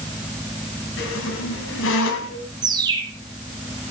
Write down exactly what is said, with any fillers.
(no speech)